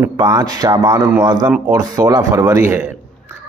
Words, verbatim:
पाँच शाबानुल मुअज़्ज़म और सोलह फरवरी है।